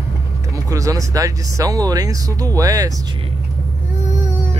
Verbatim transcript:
Estamos cruzando a cidade de São Lourenço do Oeste.